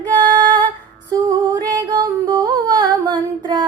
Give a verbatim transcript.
ಸೂರೆಗೊಂಬುವ ಮಂತ್ರ